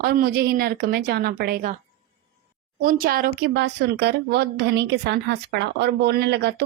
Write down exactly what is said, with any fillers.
और मुझे ही नरक में जाना पड़ेगा। उन चारों की बात सुनकर वह धनी किसान हंस पड़ा और बोलने लगा,